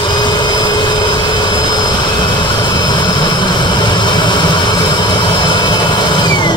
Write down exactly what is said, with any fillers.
(no speech)